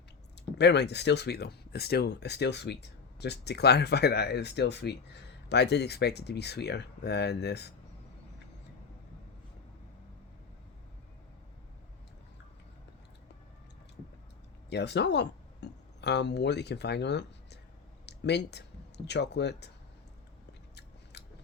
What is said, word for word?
Bear in mind, it's still sweet though. It's still it's still sweet. Just to clarify that, it's still sweet. But I did expect it to be sweeter than this. Yeah, there's not a lot um, more that you can find on it. Mint, chocolate,